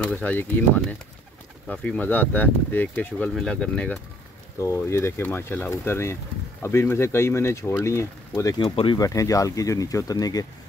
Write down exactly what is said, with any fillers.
के साथ यकीन माने काफ़ी मज़ा आता है देख के शुगल मेला करने का। तो ये देखें माशाल्लाह उतर रहे हैं। अभी इनमें से कई मैंने छोड़ लिए हैं, वो देखें ऊपर भी बैठे हैं जाल के जो नीचे उतरने के।